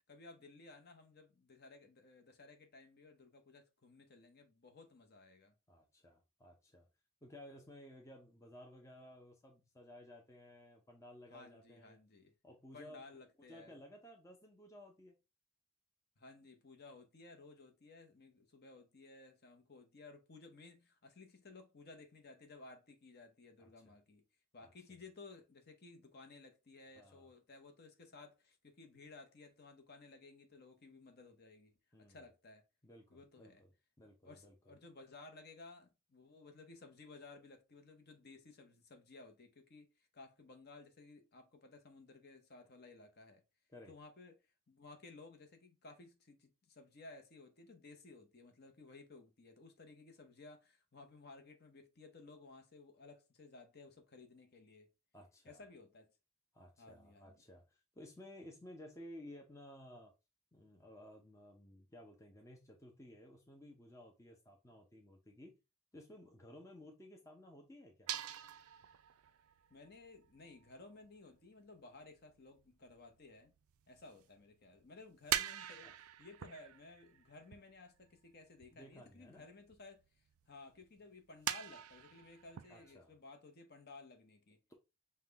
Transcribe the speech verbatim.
कभी आप दिल्ली आना, हम जब दशहरे के दशहरे के टाइम भी और दुर्गा पूजा घूमने चलेंगे, बहुत मजा आएगा। अच्छा। अच्छा, तो क्या इसमें क्या बाजार वगैरह वो सब सजाए जाते हैं, पंडाल हाँ लगाए जाते जी, हाँ हैं? जी। और पूजा पंडाल लगते पूजा क्या हैं। लगातार दस दिन पूजा होती है? हाँ जी, पूजा होती है, रोज होती है, मे- सुबह होती है, शाम को होती है। और पूजा मेन असली चीज तो लोग पूजा देखने जाते हैं जब आरती की जाती है दुर्गा अच्छा। माँ की। बाकी अच्छा। चीजें तो जैसे कि दुकानें लगती है, शो हाँ। होता है, वो तो इसके साथ, क्योंकि भीड़ आती है तो वहाँ दुकानें लगेंगी तो लोगों की भी मदद हो जाएगी, अच्छा लगता है। हम्म। बिल्कुल वो तो है। बिल्कुल और बिल्कुल और बिल्कुल। जो बाजार लगेगा, वो मतलब कि सब्जी बाजार भी लगती है, मतलब कि जो देसी सब्जी सब्जियां होती है, क्योंकि काफी बंगाल जैसे कि आपको पता है समुद्र के साथ वाला इलाका है। तो करेक्ट। वहाँ पे वहाँ के लोग जैसे कि काफी सब्जियां ऐसी होती है जो देसी होती है, मतलब कि वहीं पे उगती है, तो उस तरीके की सब्जियां वहाँ पे मार्केट में बिकती है, तो लोग वहां से वो अलग से जाते हैं वो सब खरीदने के लिए। अच्छा। ऐसा भी होता है। हाँ अच्छा। जी, हाँ जी। अच्छा, तो इसमें इसमें जैसे ये अपना अम, अ, अम, अम, क्या बोलते हैं, गणेश चतुर्थी है, उसमें भी पूजा होती है, स्थापना होती है मूर्ति की। तो इसमें घरों में मूर्ति की स्थापना होती है क्या? मैंने नहीं, घरों में नहीं होती, मतलब बाहर एक साथ लोग करवाते हैं, ऐसा होता है मेरे ख्याल, मेरे घर में तो- ये तो है, मैं घर में मैंने आज तक किसी के ऐसे देखा नहीं है, देखा तो नहीं है क्योंकि ना। घर में तो शायद, हाँ, क्योंकि जब ये पंडाल लगता है बेसिकली, मेरे ख्याल से अच्छा। इसमें बात होती है पंडाल लगने की। तो